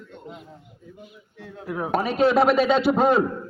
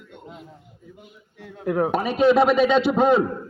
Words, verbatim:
অনেকে এভাবে দেয়, এটা হচ্ছে ভুল।